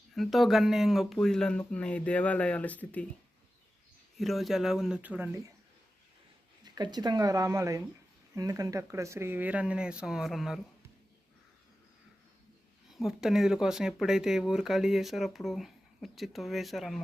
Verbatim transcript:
ఎంతో గణనీయంగా పూజలు అందుకున్న ఈ దేవాలయాల స్థితి ఈరోజు ఎలా ఉందో చూడండి. ఇది ఖచ్చితంగా రామాలయం, ఎందుకంటే అక్కడ శ్రీ వీరాంజనేయ స్వామి వారు ఉన్నారు. గుప్త నిధుల కోసం ఎప్పుడైతే ఊరు ఖాళీ చేశారో అప్పుడు వచ్చి తవ్వేశారన్నమాట.